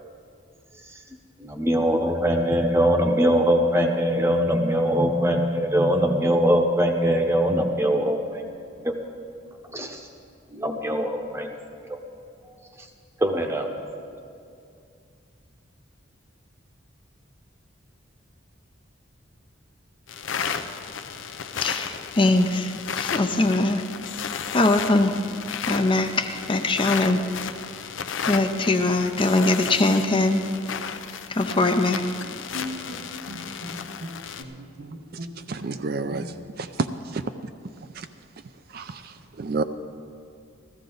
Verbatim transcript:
Namyo Renge-kyo, Namyo Renge-kyo, Namyo Renge-kyo, Namyo Renge-kyo, Namyo Renge-kyo, Namyo Renge-kyo. Fill it up. Thanks. Also, uh, oh, welcome, uh, Mac, Mac Shaman. I'd like to uh, go and get a chant in. Go for it, Mac. Grand Rising. No.